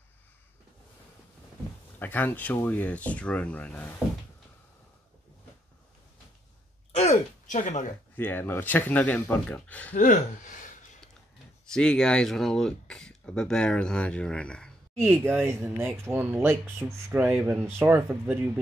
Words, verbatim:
I can't show you its drone right now. Ugh, chicken nugget. Yeah, no, chicken nugget and burger. Ugh. See you guys when I look a bit better than I do right now. See you guys in the next one. Like, subscribe, and sorry for the video being